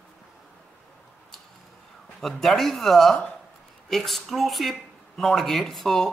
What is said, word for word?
So that is the exclusive NOR gate. So